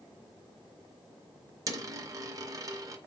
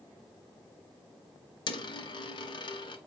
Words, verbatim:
(no speech)